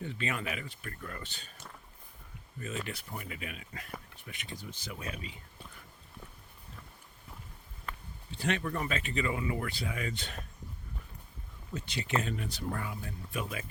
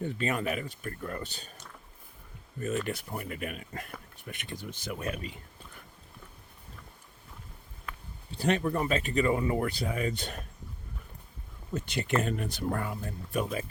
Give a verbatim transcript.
It was beyond that, it was pretty gross. Really disappointed in it, especially because it was so heavy. But tonight we're going back to good old Northsides with chicken and some ramen. Fill that